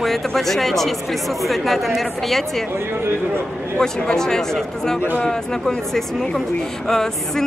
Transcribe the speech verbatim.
Это большая честь присутствовать на этом мероприятии. Очень большая честь познакомиться и с внуком, с сыном.